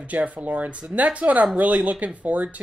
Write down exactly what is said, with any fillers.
Jennifer Lawrence. The next one I'm really looking forward to